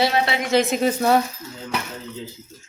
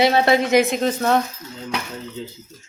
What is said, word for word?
જય માતાજી, જય શ્રી કૃષ્ણ. જય માતાજી, જય શ્રી કૃષ્ણ.